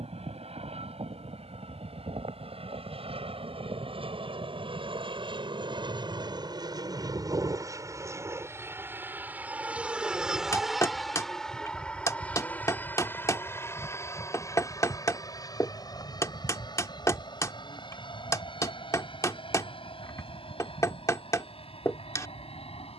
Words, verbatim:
(no speech)